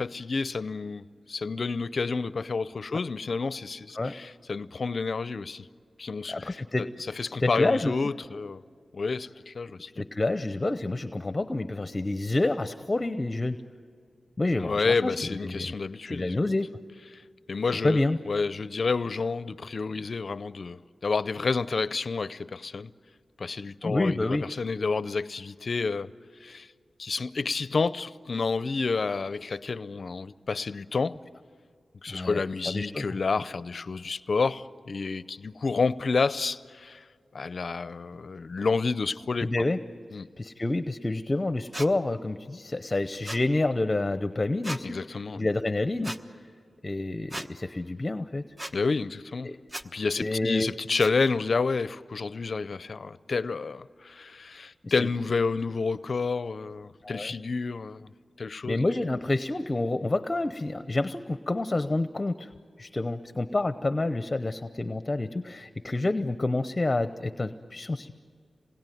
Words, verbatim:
fatigué, ça nous ça nous donne une occasion de pas faire autre Ouais. chose, mais finalement, c'est c'est c Ouais. ça nous prend de l'énergie aussi. Puis on se Après, c'est ça peut-être ça fait se peut-être comparer aux l'âge aussi. autres, heu, ouais, c'est peut-être l'âge C'est aussi. peut-être l'âge, je sais pas, parce que moi, je comprends pas comment ils peuvent rester des heures à scroller, les jeunes. Moi, j'ai Ouais, franchement, bah, c'est c'est une question c'est de d'habitude. la nausée, quoi. Mais moi, C'est je pas bien. ouais, je dirais aux gens de prioriser vraiment de d'avoir des vraies interactions avec les personnes, passer du temps Oui, avec bah, des vraies oui. personnes et d'avoir des activités, heu, qui sont excitantes, qu'on a envie, heu, avec laquelle on a envie de passer du temps. Que ce soit la Ouais, faire des musique, choses, heu, hein. l'art, faire des choses, du sport et qui, du coup, remplacent, bah, la, heu, l'envie de scroller, Eh beh, quoi. ouais, Mmh. puisque oui, parce que justement le sport, heu, comme tu dis, ça ça génère de la dopamine aussi, Exactement, de ouais. l'adrénaline et et ça fait du bien, en fait Bah, oui, exactement. et Et puis il y a ces petits ces et petits challenges, on se dit: «Ah ouais, il faut qu'aujourd'hui j'arrive à faire, heu, tel, heu, Et tel c'est nouvel nouveau record, heu, telle Ouais. figure, heu, telle Mais chose». moi, j'ai l'impression qu'on on va quand même finir j'ai l'impression qu'on commence à se rendre compte, justement, parce qu'on parle pas mal de ça, de la santé mentale et tout et que les jeunes, ils vont commencer à être un peu plus sensibles.